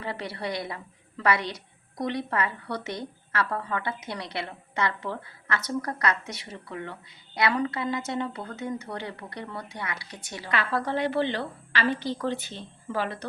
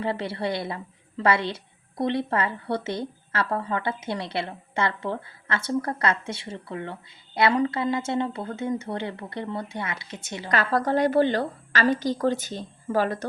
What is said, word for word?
আমরা বের হয়ে এলাম। বাড়ির কুলি পার হতে আপা হঠাৎ থেমে গেল, তারপর আচমকা কাঁদতে শুরু করলো। এমন কান্না যেন বহুদিন ধরে বুকের মধ্যে আটকে ছিল। কাঁপা গলায় বলল, আমি কি করেছি বলো তো?